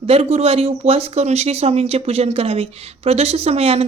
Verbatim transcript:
दर गुरुवारी उपवास करून श्री स्वामींचे पूजन करावे. प्रदोष समयानंतर